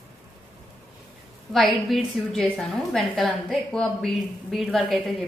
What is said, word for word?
white beads use చేశాను వెనకాల అంతా ఎక్కువ బీడ్ బీడ్ వర్క్ అయితే